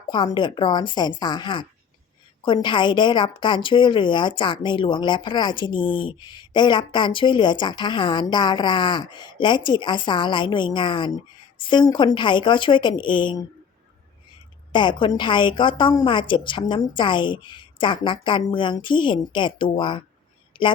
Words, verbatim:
ความเดือดร้อนแสนสาหัสคนไทยได้รับการช่วยเหลือจากในหลวงและพระราชินีได้รับการช่วยเหลือจากทหารดาราและจิตอาสาหลายหน่วยงานซึ่งคนไทยก็ช่วยกันเองแต่คนไทยก็ต้องมาเจ็บช้ำน้ำใจจากนักการเมืองที่เห็นแก่ตัวและ